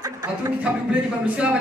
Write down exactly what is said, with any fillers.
Atau kita beli di manusia